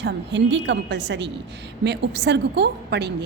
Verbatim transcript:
हम हिंदी कंपलसरी में उपसर्ग को पढ़ेंगे।